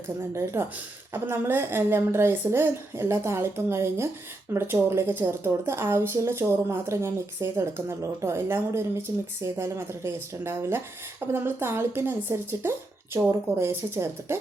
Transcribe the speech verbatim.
വെക്കുന്നുണ്ട് കേട്ടോ. അപ്പോൾ നമ്മൾ ലെമൺ റൈസിൽ എല്ലാ താളിപ്പും കഴിഞ്ഞ് നമ്മുടെ ചോറിലേക്ക് ചേർത്ത് കൊടുത്ത് ആവശ്യമുള്ള ചോറ് മാത്രം ഞാൻ മിക്സ് ചെയ്തെടുക്കുന്നുള്ളൂ കേട്ടോ. എല്ലാം കൂടി ഒരുമിച്ച് മിക്സ് ചെയ്താലും അത്ര ടേസ്റ്റ് ഉണ്ടാവില്ല. അപ്പോൾ നമ്മൾ താളിപ്പിനനുസരിച്ചിട്ട് ചോറ് കുറേശ്ശെ ചേർത്തിട്ട്